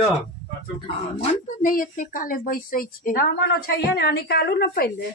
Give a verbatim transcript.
मन तो नहीं एते काले बैसे छे दामनो छैहे ने निकालू न पहिले